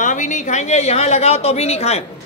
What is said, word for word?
यहाँ भी नहीं खाएंगे, यहाँ लगाओ तो भी नहीं खाएं।